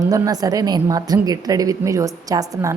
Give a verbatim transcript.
ముందున్నా సరే నేను మాత్రం గెట్ రెడీ విత్ మీ చేస్తున్నాను.